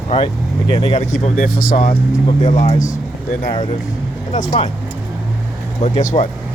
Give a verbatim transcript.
right? Again, they got to keep up their facade, keep up their lies, their narrative, and that's fine. But guess what?